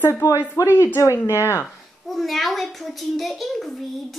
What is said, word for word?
So boys, what are you doing now? Well, now we're putting the ingredients